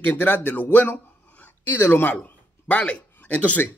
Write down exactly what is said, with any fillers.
que enterar de lo bueno y de lo malo, ¿vale? Entonces,